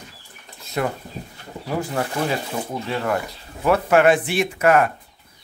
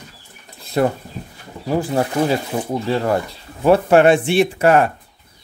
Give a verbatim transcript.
Все, нужно курицу убирать. Вот паразитка.